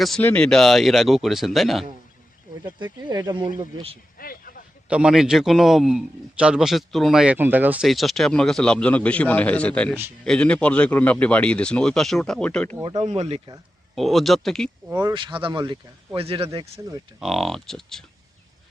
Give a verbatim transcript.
ছিলেন এটা এর আগেও করেছেন তাই না? ওইটা থেকে এটা মূল্য বেশি। তার মানে যে কোনো চাষবাসের তুলনায় এখন দেখা যাচ্ছে এই চাষটাই আপনার কাছে লাভজনক বেশি মনে হয়েছে তাই না? এই জন্যই পর্যায়ক্রমে আপনি বাড়িয়ে দিয়েছেন। ওই পাশে ওটা ওইটা ওইটা ওটাও মল্লিকা। ওর জাতটা কি? ওর সাদা মল্লিকা, ওই যেটা দেখছেন ওইটা। আচ্ছা আচ্ছা।